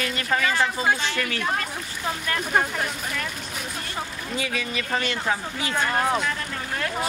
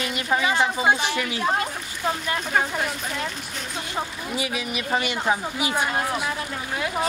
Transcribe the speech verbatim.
Nie pamiętam, pomóżcie mi. Nie wiem, nie pamiętam. Nic.